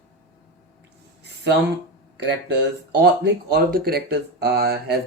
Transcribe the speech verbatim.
some characters, or like all of the characters are has